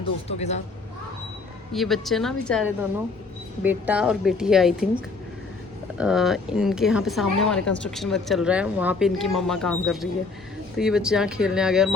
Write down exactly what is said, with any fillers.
दोस्तों के साथ। ये बच्चे ना बेचारे दोनों, बेटा और बेटी है आई थिंक, इनके यहाँ पे सामने हमारे कंस्ट्रक्शन वर्क चल रहा है, वहाँ पे इनकी मम्मा काम कर रही है, तो ये बच्चे यहाँ खेलने आ गए।